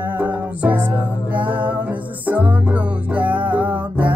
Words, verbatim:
Down, down, down as the sun goes down.